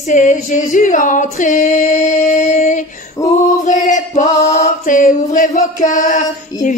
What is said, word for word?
C'est Jésus entré, ouvrez les portes et ouvrez vos cœurs. Il